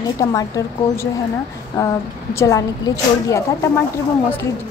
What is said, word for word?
मैंने टमाटर को जो है ना जलाने के लिए छोड़ दिया था। टमाटर में मोस्टली